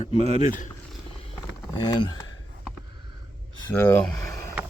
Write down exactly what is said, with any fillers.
mudded, and so